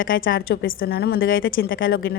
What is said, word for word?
చింతకాయ చారు చూపిస్తున్నాను. ముందుగా అయితే చింతకాయలో గిన్నె